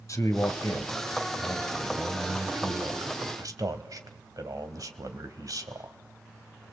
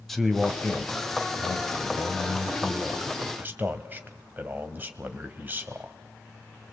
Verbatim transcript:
Celie walked in, Archie going into the lobby, astonished at all the splendor he saw.